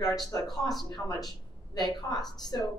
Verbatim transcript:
regards to the cost and how much they cost. So